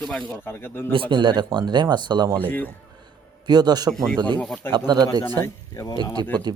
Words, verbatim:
বিসমিল্লাহির রহমানির রহিম। আসসালামু আলাইকুম প্রিয় দর্শক মণ্ডলী, আপনারা দেখছেন একটি